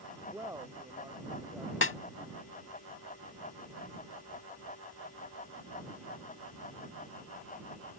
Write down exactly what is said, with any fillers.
Well, he lost his job.